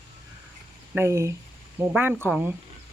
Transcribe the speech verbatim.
ในหมู่บ้านของ